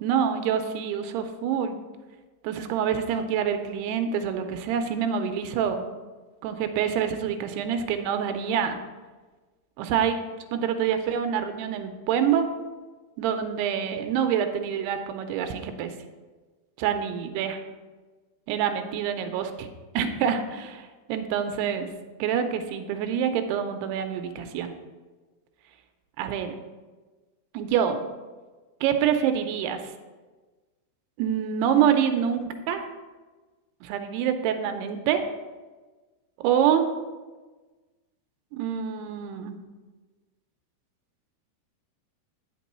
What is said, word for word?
No, yo sí uso full. Entonces, como a veces tengo que ir a ver clientes o lo que sea, sí me movilizo con G P S a veces ubicaciones que no daría. O sea, hay, suponte el otro día fui a una reunión en Puembo donde no hubiera tenido idea cómo llegar sin G P S. O sea, ni idea. Era metido en el bosque. Entonces, creo que sí, preferiría que todo el mundo vea mi ubicación. A ver, yo, ¿qué preferirías? ¿No morir nunca? O sea, vivir eternamente. O mm,